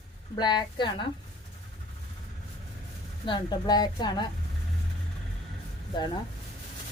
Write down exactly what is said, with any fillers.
ബ്ലാക്കാണ്. ഇതാണ് കേട്ടോ ബ്ലാക്കാണ്. ഇതാണ്